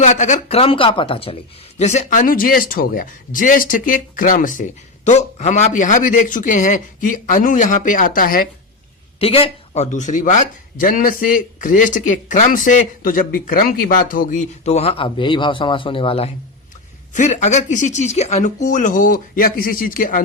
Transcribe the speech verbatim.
बात अगर क्रम का पता चले, जैसे अनुज्येष्ठ हो गया, ज्येष्ठ के क्रम से, तो हम आप यहां भी देख चुके हैं कि अनु यहां पे आता है, ठीक है। और दूसरी बात, जन्म से क्रेष्ठ के क्रम से, तो जब भी क्रम की बात होगी तो वहां अव्ययी भाव समास होने वाला है। फिर अगर किसी चीज के अनुकूल हो या किसी चीज के